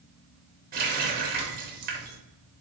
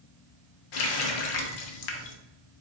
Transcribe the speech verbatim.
(no speech)